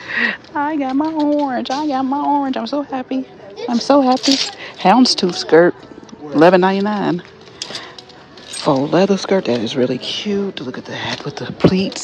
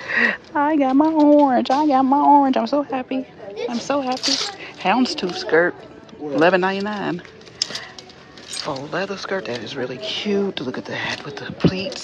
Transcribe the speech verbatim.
I got my orange. I got my orange. I'm so happy. I'm so happy. Houndstooth skirt, eleven ninety-nine. Faux leather skirt. That is really cute. Look at that with the pleats.